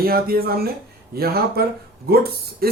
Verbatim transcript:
आती है सामने। यहाँ पर गुड्स